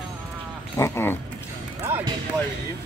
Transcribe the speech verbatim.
Uh-uh. Now I can play with you.